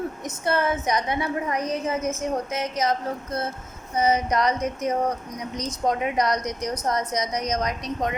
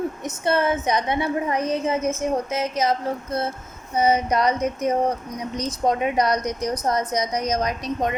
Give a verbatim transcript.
इसका ज़्यादा ना बढ़ाइएगा। जैसे होता है कि आप लोग डाल देते हो, ब्लीच पाउडर डाल देते हो साथ ज़्यादा, या वाइटनिंग पाउडर